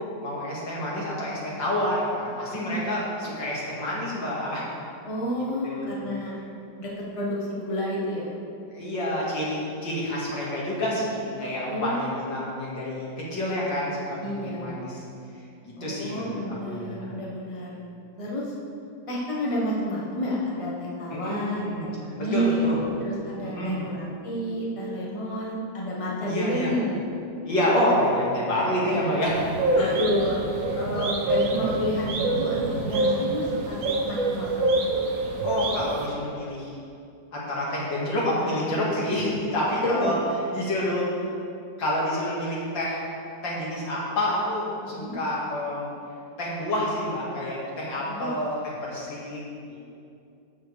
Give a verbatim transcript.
Mau es teh manis atau es teh tawar? Nah, pasti mereka suka es teh manis, Mbak, Oh, gitu. karena deket produksi gula itu ya? Iya, ciri ciri khas mereka juga sih, kayak mbaknya Oh. bilang yang dari kecil ya kan suka minum yang Iya. manis, gitu sih Oh, menurut aku bener ya. bener bener. Terus, teh kan ada macem-macem ya, ada teh tawar, Mhm, teh betul manis, betul, terus ada teh mhm. melati, teh lemon, ada matcha Iya juga iya. nih. Iya, oh iya teh baru itu ya, Mbak, ya. Betul. Kalau dari semua pilihan itu tuh yang satu suka teh macam apa? Oh, kalau disuruh milih antara teh dan jeruk, aku milih jeruk sih. Tapi kalau Oh. disuruh kalau disuruh milih teh teh jenis apa, aku Mhm. suka, mmm, teh buah sih, Mbak, kayak teh Oh. apel, teh persik, gitu.